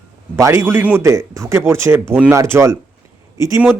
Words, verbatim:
বাড়িগুলির মধ্যে ঢুকে পড়ছে বন্যার জল। ইতিমধ্যে